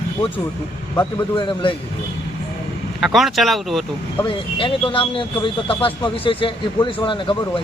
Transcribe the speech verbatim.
ઓછું હતું, બાકી બધું એને લઈ લીધું. આ કોણ ચલાવતું હતું? હવે એની તો નામ નહીં ખબર, તો તપાસનો વિષય છે, એ પોલીસવાળાને ખબર હોય.